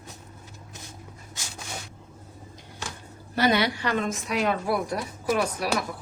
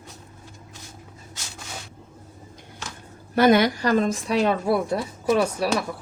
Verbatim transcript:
Mana hamirimiz tayyor bo'ldi. Ko'rasizlar, unaqa